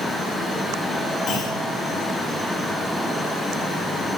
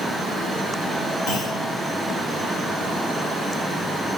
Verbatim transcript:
(no speech)